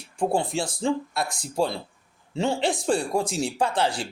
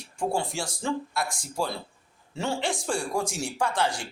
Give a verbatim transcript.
pour confiance nous ak support nous. Nous espérons continuer partager